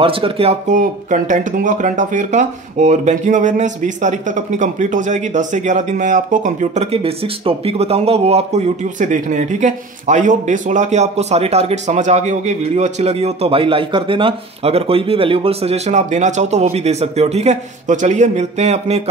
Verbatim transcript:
मर्ज करके आपको कंटेंट दूंगा करंट अफेयर का। और बैंकिंग अवेयरनेस बीस तारीख तक अपनी कंप्लीट हो जाएगी। दस से ग्यारह दिन मैं आपको कंप्यूटर के बेसिक्स टॉपिक बताऊंगा, वो आपको यूट्यूब से देखने हैं, ठीक है। आई होप डे सोलह के आपको सारे टारगेट समझ आ गए होंगे। वीडियो अच्छी लगी हो तो भाई लाइक कर देना। अगर कोई भी वैल्यूएबल सजेशन आप देना चाहो तो वो भी दे सकते हो, ठीक है। तो चलिए मिलते हैं अपने